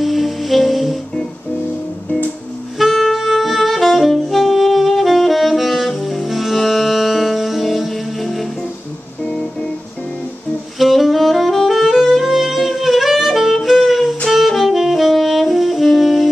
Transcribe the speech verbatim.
(no speech)